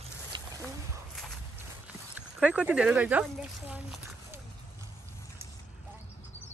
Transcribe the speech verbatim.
거기까지 내려가죠?